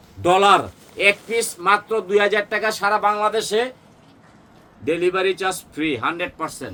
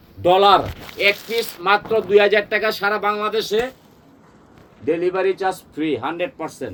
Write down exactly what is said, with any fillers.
Dollar এক piece মাত্র দুই হাজার টাকা, সারা বাংলাদেশে delivery charge free hundred percent.